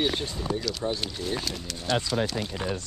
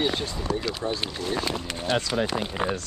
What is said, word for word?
It's just a bigger presentation, you know? That's what I think it is.